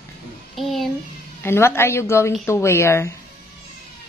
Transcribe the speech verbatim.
And And what are you going to wear?